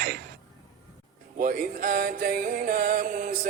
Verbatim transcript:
وإذ آتينا موسى